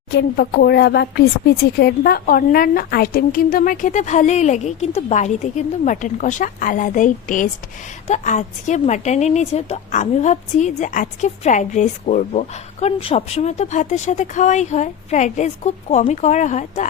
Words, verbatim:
Chicken pakora বা crispy chicken বা অন্যান্য আইটেম কিন্তু আমার খেতে ভালোই লাগে, কিন্তু বাড়িতে কিন্তু মাটন কষা আলাদাই টেস্ট। তো আজকে মাটন এনেছে, তো আমি ভাবছি যে আজকে ফ্রাইড রাইস করব, কারণ সবসময় তো ভাতের সাথে খাওয়াই হয়, ফ্রাইড রাইস খুব কমই করা হয়। তো